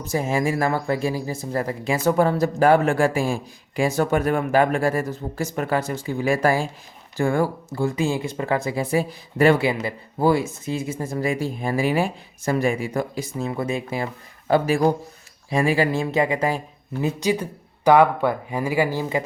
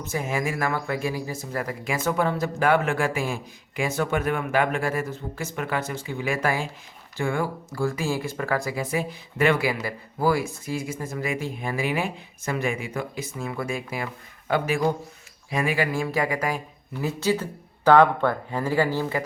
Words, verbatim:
रूप से हेनिंग नामक वैज्ञानिक ने समझा था कि गैसों पर हम जब दाब लगाते हैं गैसों पर जब हम दाब लगाते हैं तो उसको किस प्रकार से उसकी विलेयताएं जो है वो घुलती हैं, किस प्रकार से गैसें द्रव के अंदर, वो चीज़ किसने समझाई थी? हेनरी ने समझाई थी। तो इस नियम को देखते हैं अब अब देखो हेनरी का नियम क्या कहता है? निश्चित ताप पर हेनरी का नियम कहता है